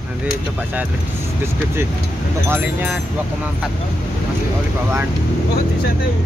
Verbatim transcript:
Nanti coba saya deskripsi. Untuk olinya dua koma empat, masih oli bawaan. Oh, di satu.